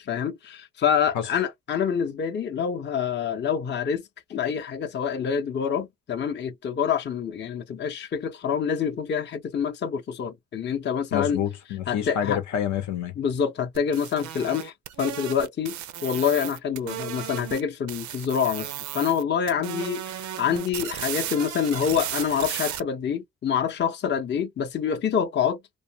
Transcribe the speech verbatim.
فاهم؟ حصل. فانا انا بالنسبه لي لو ه... لو هريسك في اي حاجه، سواء اللي هي تجاره، تمام، ايه التجاره عشان يعني ما تبقاش فكره حرام، لازم يكون فيها حته المكسب والخساره، ان انت مثلا مظبوط، مفيش هت... حاجه ه... ربحيه مية في المية. بالظبط، هتتاجر مثلا في القمح، فانت دلوقتي والله انا حلو مثلا هتاجر في ال- في الزراعه مثلا، فانا والله عندي عندي حاجات مثلا ان هو انا ما اعرفش هكسب قد ايه وما اعرفش هخسر قد ايه، بس بيبقى في توقعات